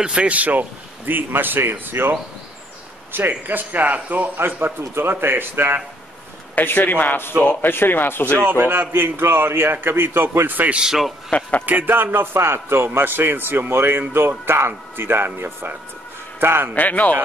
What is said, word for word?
Il fesso di Massenzio c'è cascato, ha sbattuto la testa e c'è rimasto, e c'è rimasto Giove l'abbia in gloria, capito? Quel fesso che danno ha fatto Massenzio morendo, tanti danni ha fatto, tanti, eh no.